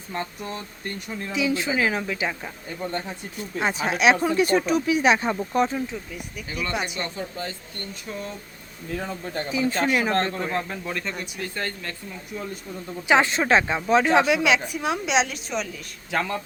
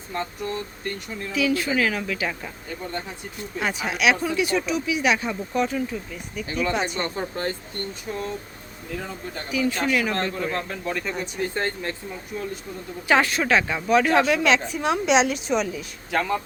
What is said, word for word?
মাত্র তিনশো নিরানব্বই টাকা। এরপর দেখাচ্ছি টু পিস। আচ্ছা এখন কিছু টু পিস দেখাবো, কটন টু পিস দেখতেই পাচ্ছেন। অফার প্রাইস তিনশো নিরানব্বই টাকা, তিনশো নিরানব্বই করে পাবেন। বডি থাকবে ফ্রি সাইজ, ম্যাক্সিমাম চুয়াল্লিশ পর্যন্ত পড়বে। চারশো টাকা বডি হবে, ম্যাক্সিমাম বিয়াল্লিশ চুয়াল্লিশ। জামা